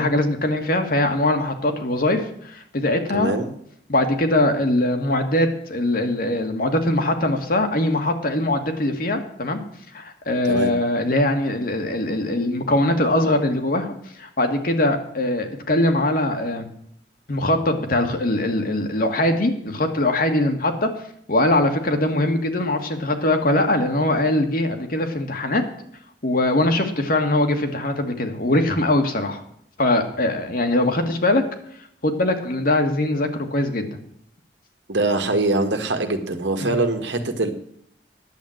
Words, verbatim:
حاجة لازم نتكلم فيها، فهي أنواع المحطات والوظائف بتاعتها. تمام. وبعد كده المعدات ال- ال- المعدات المحطة نفسها، أي محطة إيه المعدات اللي فيها، تمام. تمام. آه، اللي هي يعني ال- ال- ال- المكونات الأصغر اللي جواها. بعد كده آه، اتكلم على آه، المخطط بتاع الخ- ال- ال- ال- الأحادي، الخط الأحادي للمحطة. وقال على فكرة ده مهم جدا، معرفش انت خدت بالك ولا لأ، لأن هو قال جه قبل كده في امتحانات، و... وأنا شفت فعلا إن هو جه في امتحانات قبل كده ورخم قوي بصراحة. ف آه، يعني لو ما خدتش بالك، خد بالك لأن ده عايزين نذاكره كويس جدا. ده حقيقي، عندك حق جدا، هو فعلا حتة